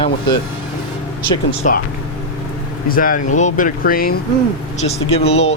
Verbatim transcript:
with the chicken stock. He's adding a little bit of cream mm. just to give it a little